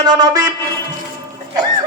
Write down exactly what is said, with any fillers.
নবী